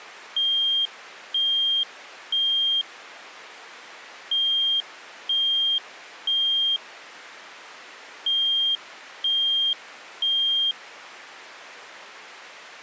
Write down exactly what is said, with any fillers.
(no speech)